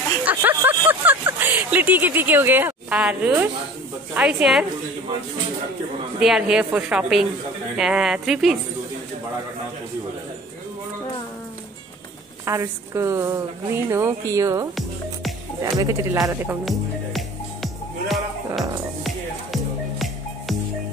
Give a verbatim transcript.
ठीक है ठीक है हो गया. Arush, Aishan, they are here for shopping. Uh, three piece. Arush को green हो कियो. मैं कुछ दिला रहा था कम नहीं.